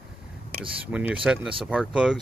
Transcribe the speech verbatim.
Because when you're setting the spark plugs,